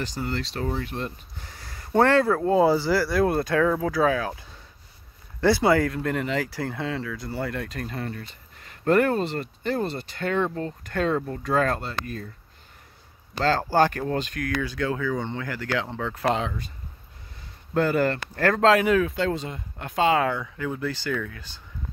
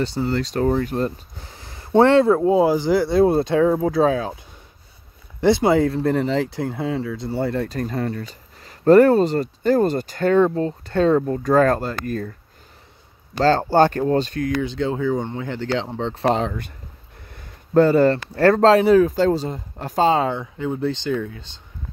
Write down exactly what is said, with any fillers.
Listen to these stories, but whenever it was, it, it was a terrible drought. This may have even been in the eighteen hundreds, in the late eighteen hundreds, but it was a it was a terrible, terrible drought that year. About like it was a few years ago here when we had the Gatlinburg fires. But uh, everybody knew if there was a, a fire, it would be serious.